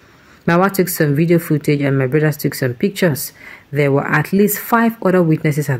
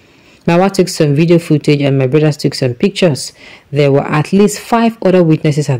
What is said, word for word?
Now I took some video footage and my brothers took some pictures. There were at least five other witnesses at